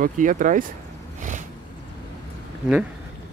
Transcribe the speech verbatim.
Aqui atrás, né?